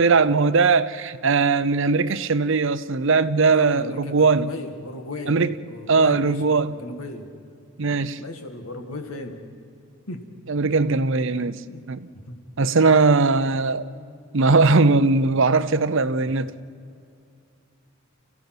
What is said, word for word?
بيلعب، ما هو ده آه من امريكا الشماليه اصلا، اللاعب ده أمريكا اوروجواني. الجنوبية أوروجواي. امريكا، اه أوروجواي ماشي، اوروجواي. الجنوبية. ماشي. ماشي، ولا أوروجواي فين؟ امريكا الجنوبيه ماشي. بس انا ما ما ما بعرفش افرق بيناتهم.